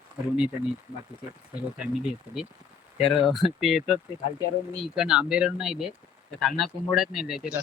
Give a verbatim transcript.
रोनीत आणि बाकीचे सर्व फॅमिली येतली. तर ते येतात ते खालच्या रोडनी इकडनं आंबेरन नाही दे तर खालना कोंबड्यात नाही दे ते